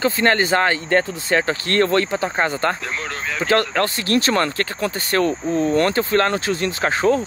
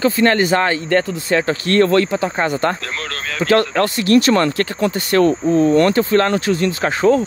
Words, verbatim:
que eu finalizar e der tudo certo aqui, eu vou ir pra tua casa, tá? Demorou, minha Porque é, é o seguinte, mano, o que que aconteceu? O, ontem eu fui lá no tiozinho dos cachorros